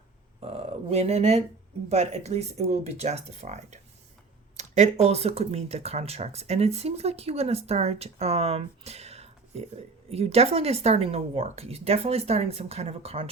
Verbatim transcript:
uh, win in it, but at least it will be justified. It also could mean the contracts. And it seems like you're going to start, um, you're definitely starting a work. You're definitely starting some kind of a contract.